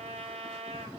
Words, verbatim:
(no speech)